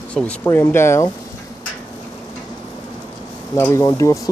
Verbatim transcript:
So we spray them down. Now we're going to do a flip.